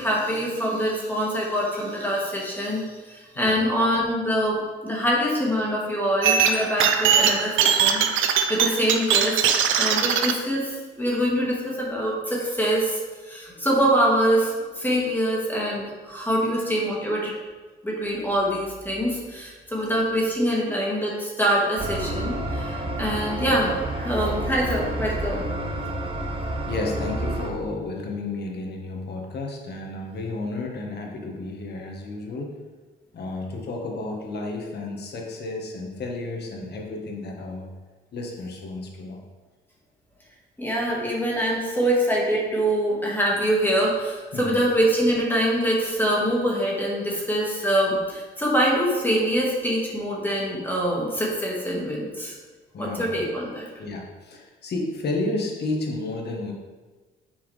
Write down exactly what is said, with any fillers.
Happy from the response I got from the last session. And on the, the highest demand of you all, we are back with another session with the same guest. And we'll discuss, we're going to discuss about success, superpowers, failures, and how do you stay motivated between all these things. So without wasting any time, let's start the session. And yeah, um, hi sir, welcome. Yes, thank you for welcoming me again in your podcast, and I'm very honored and happy to be here as usual uh, to talk about life and success and failures and everything that our listeners wants to know. Yeah, even I'm so excited to have you here. So, without wasting any time, let's uh, move ahead and discuss. Um, so, why do failures teach more than um, success and wins? What's your Wow. take on that? Yeah. See, failures teach more than